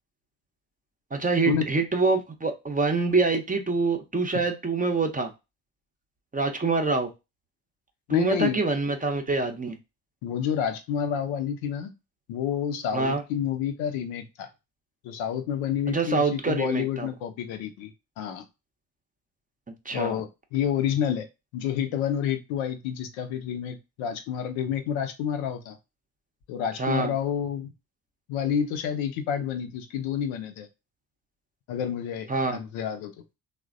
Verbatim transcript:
अच्छा, हिट तूने हिट वो वन भी आई थी, टू टू शायद टू में वो था राजकुमार राव। टू नहीं में था नहीं, कि वन में था, मुझे याद नहीं है। वो जो राजकुमार राव वाली थी ना, वो साउथ हाँ। की मूवी का रीमेक था, जो साउथ में बनी हुई अच्छा, थी उसी साउथ का को रीमेक बॉलीवुड था में वो। कॉपी करी थी। हाँ। अच्छा। और ये ओरिजिनल है। जो हिट वन और हिट टू आई थी, जिसका फिर रीमेक राजकुमार रीमेक में राजकुमार राव था। तो राजकुमार हाँ। राव वाली तो शायद एक ही पार्ट बनी थी, उसकी दो नहीं बने थे, अगर मुझे हाँ। ढंग से याद हो तो।